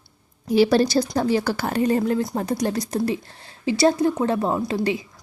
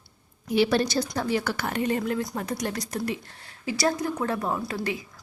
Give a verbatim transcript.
ఏ పని చేస్తున్నా మీ యొక్క కార్యాలయంలో మీకు మద్దతు లభిస్తుంది. విద్యార్థులు కూడా బాగుంటుంది.